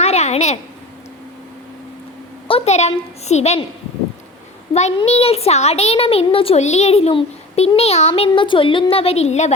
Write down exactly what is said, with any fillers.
ആരാണ്? ഉത്തരം ശിവൻ. വന്നിയിൽ ചാടേണമെന്നു ചൊല്ലിയതിലും പിന്നെ ആമെന്നു ചൊല്ലുന്നവരില്ല.